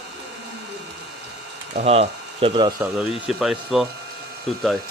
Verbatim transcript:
Aha, przepraszam, no widzicie Państwo, tutaj